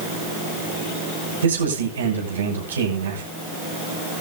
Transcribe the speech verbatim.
This was the end of the Vandal King.